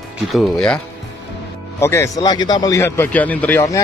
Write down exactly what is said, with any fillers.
gitu ya. Oke, setelah kita melihat bagian interiornya,